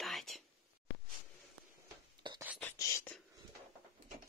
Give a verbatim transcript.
читать. Кто-то стучит.